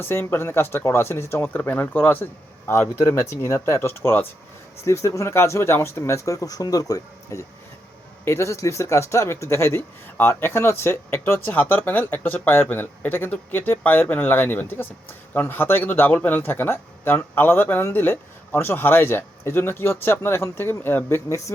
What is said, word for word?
Same প্যাটার্নের কাজটা করা আছে, নিচে চমৎকার প্যানেল করা আছে আর ভিতরে ম্যাচিং ইনারটা অ্যাটাচড করা আছে। স্লিভসের পিছনে কাজ হবে জামার সাথে ম্যাচ করে খুব সুন্দর করে। এই যে এটা হচ্ছে স্লিভসের কাজটা, আমি একটু দেখাই দিই। আর এখানে হচ্ছে একটা হচ্ছে হাতার প্যানেল, একটা হচ্ছে পায়ের প্যানেল। এটা কিন্তু কেটে পায়ের প্যানেল লাগাই নেবেন, ঠিক আছে? কারণ হাতায় কিন্তু ডাবল প্যানেল থাকে না, কারণ আলাদা প্যানেল দিলে অনেক সময় হারাই যায়। এই জন্য কী হচ্ছে আপনার এখন থেকে ম্যাক্সিমাম